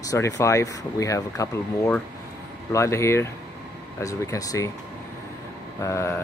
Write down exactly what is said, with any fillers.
thirty-five. We have a couple more right here, as we can see. Uh,